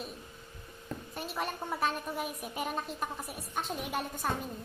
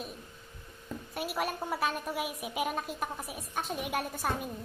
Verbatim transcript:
So, hindi ko alam kung magkano to guys eh. Pero nakita ko kasi, actually, regalo to sa amin eh.